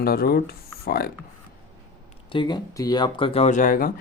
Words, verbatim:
Under root five, ठीक है। तो ये आपका क्या हो जाएगा,